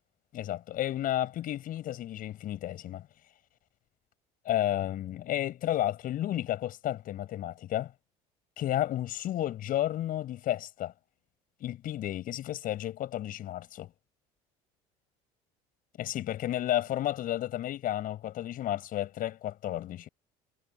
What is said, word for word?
Esatto, è una più che infinita si dice infinitesima. Ehm, e tra l'altro è l'unica costante matematica che ha un suo giorno di festa, il P-Day, che si festeggia il quattordici marzo. Eh sì, perché nel formato della data americano il quattordici marzo è tre quattordici.